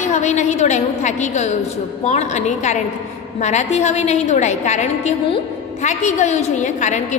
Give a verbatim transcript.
હવે નહીં દોડાય, હું થાકી ગયો છું. પણ અને કારણ કે મારાથી હવે નહીં દોડાય કારણ કે હું થાકી ગયો છું. અહીંયા કારણ કે